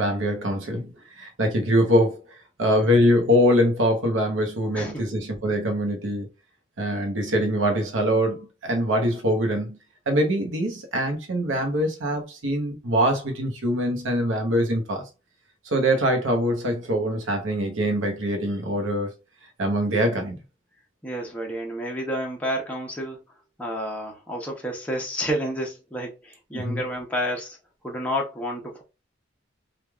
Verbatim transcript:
vampire council, like a group of uh, very old and powerful vampires who make decision for their community and deciding what is allowed and what is forbidden. And maybe these ancient vampires have seen wars between humans and vampires in past. So they try to avoid such problems happening again by creating orders among their kind. Yes, buddy, and maybe the Empire Council uh, also faces challenges like younger Mhm. vampires who do not want to